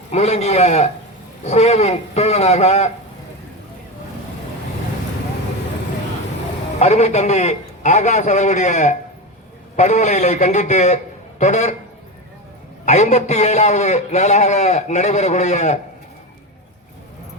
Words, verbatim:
முழங்கிய சேவின் தோழனாக அருமை தம்பி ஆகாஷ் அவர்களுடைய படுகொலைகளை கண்டித்து தொடர் ஐம்பத்தி ஏழாவது நாளாக நடைபெறக்கூடிய